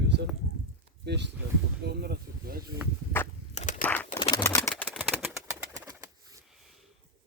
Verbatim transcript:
Diyorsan beş lira. Topla on lira satıyor. Hacı.